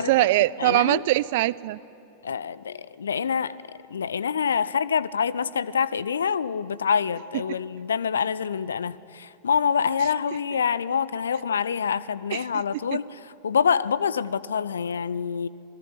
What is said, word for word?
إيه؟ طب عملتوا ايه ساعتها؟ آه، د- لقينا لقيناها خارجه بتعيط، ماسكه البتاع في ايديها وبتعيط والدم بقى نازل من دقنها. ماما بقى يا لهوي، يعني ماما كان هيغمى عليها، اخدناها على طول. وبابا بابا ظبطها لها يعني.